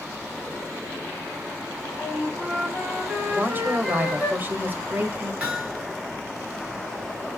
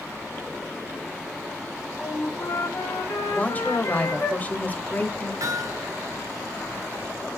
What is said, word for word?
Watch her arrival, for she has great news.